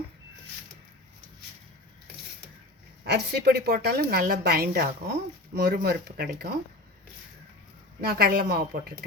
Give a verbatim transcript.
அரிசி பொடி போட்டாலும் நல்லா பைண்ட் ஆகும், மொறு மொறுப்பு கிடைக்கும். நான் கடலை மாவு போட்டிருக்கேன்.